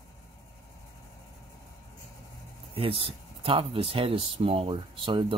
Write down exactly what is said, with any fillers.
his top of his head is smaller, so the